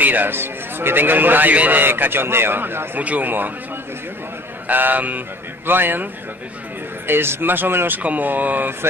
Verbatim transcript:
que tengan un aire de cachondeo, mucho humor. Um, Ryan es más o menos como